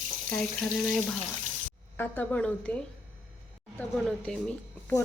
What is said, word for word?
काय खरं नाही भावा. आता बनवते आता बनवते मी